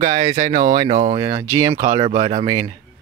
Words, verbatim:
Guys, I know, I know, you know, G M color, but I mean,